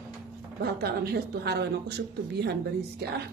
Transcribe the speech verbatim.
bahalkan aan heesto waxaan rabaa inaan ku shubto biyahan bariiska ah